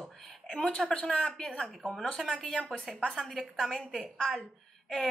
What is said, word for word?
Muchas personas piensan que como no se maquillan, pues se pasan directamente al